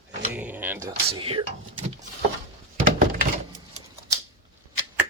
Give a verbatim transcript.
And let's see here.